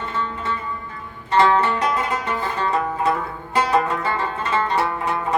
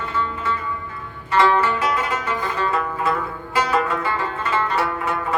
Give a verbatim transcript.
(no speech)